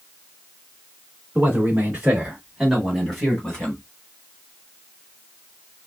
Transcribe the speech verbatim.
The weather remained fair, and no one interfered with him.